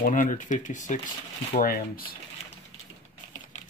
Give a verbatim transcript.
one hundred fifty-six grams.